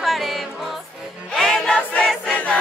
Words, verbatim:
Faremos en la